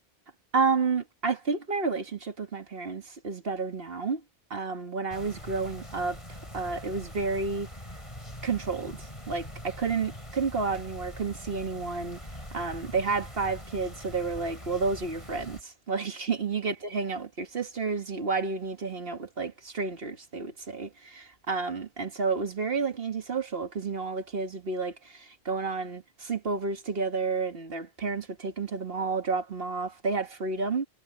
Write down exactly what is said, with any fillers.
Um, I think my relationship with my parents is better now. Um, when I was growing up, uh, it was very controlled. Like I couldn't couldn't go out anywhere, couldn't see anyone. Um, they had five kids, so they were like, "Well, those are your friends. Like you get to hang out with your sisters. You- Why do you need to hang out with like strangers?" They would say. Um, and so it was very like antisocial because you know all the kids would be like going on sleepovers together, and their parents would take them to the mall, drop them off. They had freedom.